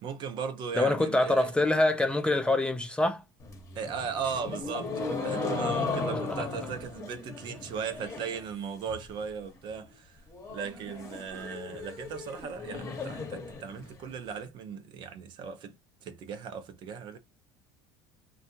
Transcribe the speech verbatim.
ممكن برضو لو انا كنت يعني اعترفت ايه. لها كان ممكن الحوار يمشي، صح؟ اه, آه بالظبط. آه، ممكن لو كنت اعترفتها كانت البنت تلين شويه فتلين الموضوع شويه وبتاع. لكن آه لكن انت بصراحه لا، يعني انت انت أنت عملت كل اللي عليك، من يعني سواء في في اتجاهها او في اتجاه غيرك.